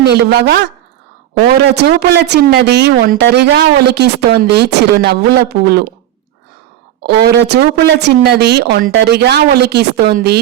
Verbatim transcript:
నిలువగా ఓరచూపుల చిన్నది ఒంటరిగా ఒలికిస్తోంది చిరునవ్వుల పూలు. ఓరచూపుల చిన్నది ఒంటరిగా ఒలికిస్తోంది